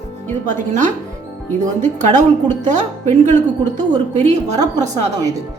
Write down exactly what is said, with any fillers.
இது பார்த்திங்கன்னா இது வந்து கடவுள் கொடுத்த பெண்களுக்கு கொடுத்த ஒரு பெரிய வரப்பிரசாதம். இது